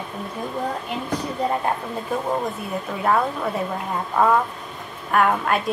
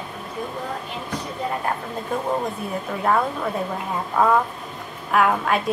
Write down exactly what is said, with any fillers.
from Google, and the shoes that I got from the Google was either three dollars or they were half off. Um, I did